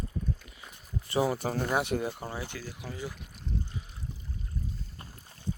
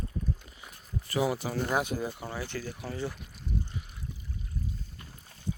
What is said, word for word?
જો હું તમને ત્યાંથી દેખાણું અહીંથી દેખાણું જો